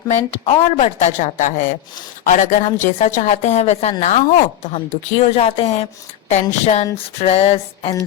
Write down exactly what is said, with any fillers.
और बढ़ता जाता है और अगर हम जैसा चाहते हैं वैसा ना हो तो हम दुखी हो जाते हैं। Tension, stress,